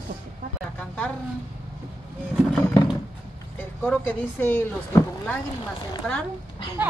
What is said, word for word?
para cantar este, el coro que dice: los que con lágrimas sembraron,